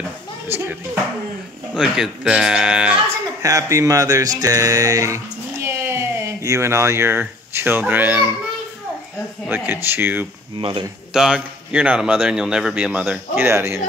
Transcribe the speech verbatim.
Just kidding. Look at that. Happy Mother's Day. Yay. You and all your children. Okay. Look at you, mother. Dog, you're not a mother and you'll never be a mother. Get out of here.